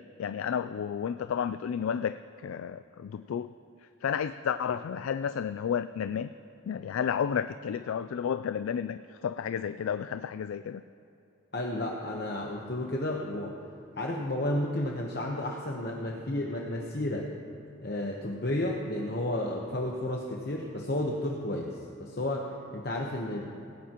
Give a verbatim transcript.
يعني أنا و وأنت طبعًا بتقول لي إن والدك دكتور، فأنا عايز أعرف هل مثلًا هو ندمان؟ يعني هل عمرك اتكلمت معاه وقُلت له بابا أنت ندمان إنك اخترت حاجة زي كده أو دخلت حاجة زي كده؟ قال لا، انا قلت له كده. وعارف بابايا ممكن ما كانش عنده احسن م- مثي- م- مسيره آه، طبيه، لان هو فوت فرص كتير، بس هو دكتور كويس. بس هو انت عارف ان